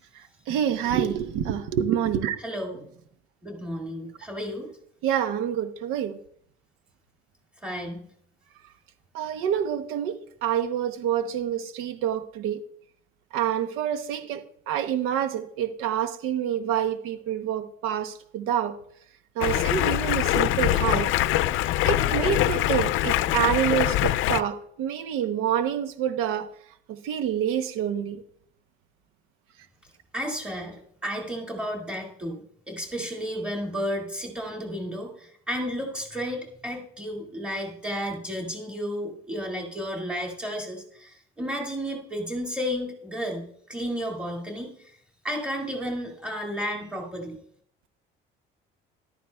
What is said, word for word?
Hey, hi. Uh, good morning. Hello, good morning. How are you? Yeah, I'm good. How are you? Fine. Uh, you know, Gautami, I was watching a street dog today, and for a second, I imagined it asking me why people walk past without uh, saying even a simple hi. It made me think if animals could talk, maybe mornings would uh, feel less lonely. I swear, I think about that too, especially when birds sit on the window and look straight at you like they're judging you, your like your life choices. Imagine a pigeon saying, "Girl, clean your balcony." I can't even uh, land properly.